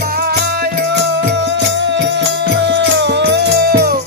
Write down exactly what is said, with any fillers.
(no speech)